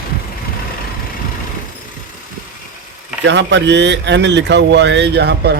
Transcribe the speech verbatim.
जहाँ पर ये एन लिखा हुआ है, यहाँ पर